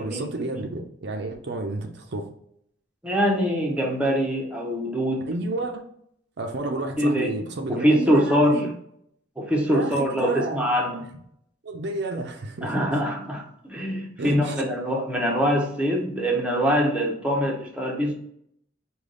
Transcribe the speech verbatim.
بالظبط الايه قبل كده، يعني ايه الطعم اللي انت بتختاره؟ يعني جمبري او دود. ايوه. أنا في مره بقول واحد في صاحبي زي بصاب وفي جمبري، الصرصار. جمبري. وفي اه الصرصار لو ايوه. تسمع عنه. بيا انا. في نوع من انواع من انواع الصيد، من انواع الطعم اللي بتشتغل بيه